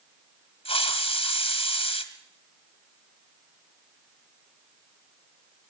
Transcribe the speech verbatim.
(no speech)